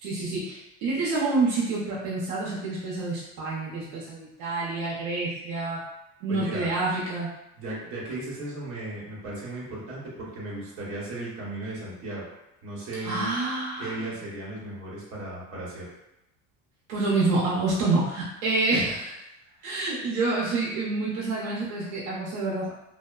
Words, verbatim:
Sì, sì, sì. ¿Y tienes algún sitio pre- pensado? O sea, ¿tienes pensado España, tienes pensado Italia, Grecia, Oye, norte de ya, África? ya, ya que dices eso, me, me parece muy importante porque me gustaría hacer el Camino de Santiago. No sé qué días Ah, serían los mejores para, para hacerlo. pues lo mismo, agosto no. Eh, yo soy muy pesada con eso, pero es que agosto de verdad.